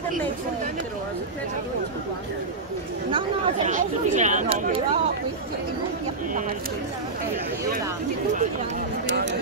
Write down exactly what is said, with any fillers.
nó nó sẽ lấy cái gì đó